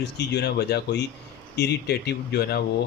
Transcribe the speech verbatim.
इसकी जो है ना वजह कोई इरिटेटिव जो है ना वो